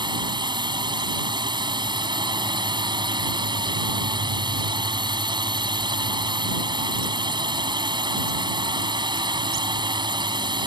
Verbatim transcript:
(no speech)